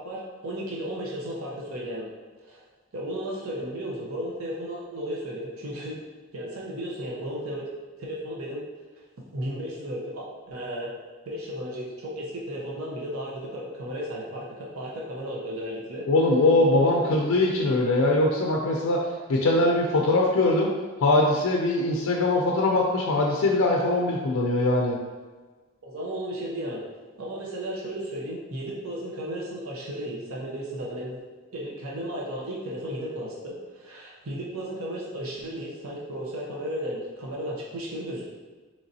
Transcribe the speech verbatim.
var. on iki ile on beş arasında farkı söyleyemem. Ya onu nasıl söyledim biliyor musun? Bağımlı telefondan dolayı söyledim. Çünkü yani sen de biliyorsun yani bağımlı te- telefonu benim bin beş yüz dört beş yıl önceki çok eski telefondan bile daha kötü ka- kameraya sahip. Arka, ka- arka kamera olarak özellikle. Oğlum o babam kızdığı için öyle ya. Yoksa bak mesela geçenlerde bir fotoğraf gördüm. Hadise bir Instagram'a fotoğraf atmış. Hadise bile iPhone on bir kullanıyor yani. O zaman ona bir şey diyemem. Ama mesela şöyle söyleyeyim. yedi Plus'ın kamerası aşırı iyi. Sen de bilirsin zaten benim benim kendime ait olan ilk telefon yedi Plus'tı. yedi Plus'ın kamerası aşırı iyi. Sanki profesyonel kameradan, kameradan çıkmış gibi gözüküyor.